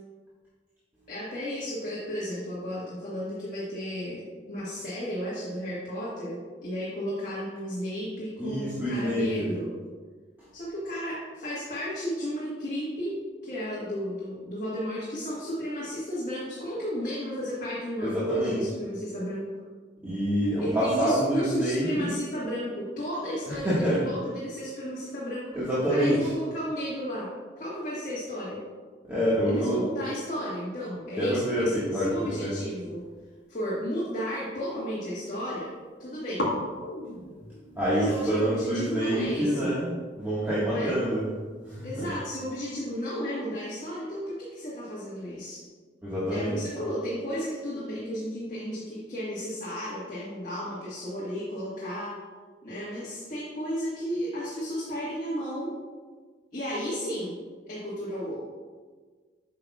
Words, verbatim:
É até isso, por por exemplo, agora estão falando que vai ter uma série, eu acho, do Harry Potter, e aí colocaram o Snape como Isso, um o cara Snape. negro. Só que o cara faz parte de uma equipe, que é a do, do, do Voldemort, que são supremacistas brancos. Como que um negro vai fazer parte de uma origem Exatamente. supremacista branco? E o Ele tem passado do discurso de Snape. supremacista branco. Toda a história do Harry Potter dele ser supremacista branco. Aí vão Exatamente. colocar o negro lá. Qual que vai ser a história? É, não, Eles vão não mudar a história. Então, é quero isso. ver o que que Se, vai se o acontecer. objetivo for mudar totalmente a história, tudo bem. Aí Mas se os o fãs do objetivo não é Snape, esse, né, vão cair não é? matando. Exato. Se o objetivo não é mudar a história, então por que que você está fazendo isso? É o que você Exatamente. falou, tem coisa que tudo bem que a gente entende que, que é necessário, até mudar uma pessoa ali, colocar, né? Mas tem coisa que as pessoas perdem a mão. E aí sim é cultura woke.